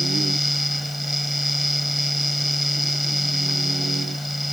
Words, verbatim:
(no speech)